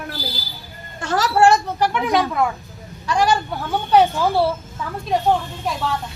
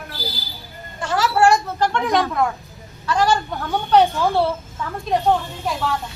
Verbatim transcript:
तो हवा fraud company हम फ्रॉड अरे अगर हम पे सौंदो तो हम की रेसो होने की बात है।